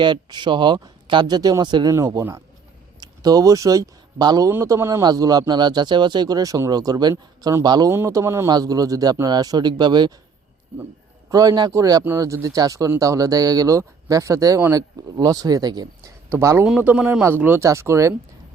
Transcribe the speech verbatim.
Cat সহ cup জাতীয় মাছের ঋণ হবো না। তো অবশ্যই ভালো উন্নত মানের মাছগুলো আপনারা যাচাই বাছাই করে সংগ্রহ করবেন, কারণ ভালো উন্নত মানের মাছগুলো যদি আপনারা সঠিকভাবে ক্রয় না করে আপনারা যদি চাষ করেন তাহলে দেখা গেল ব্যবসাতে অনেক লস হয়ে থাকে। তো ভালো উন্নত মানের মাছগুলো চাষ করে